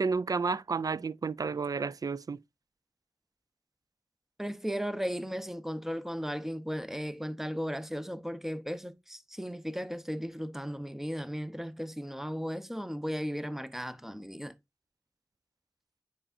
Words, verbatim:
de nunca más cuando alguien cuenta algo gracioso. Prefiero reírme sin control cuando alguien cue- eh, cuenta algo gracioso porque eso significa que estoy disfrutando mi vida, mientras que si no hago eso voy a vivir amargada toda mi vida.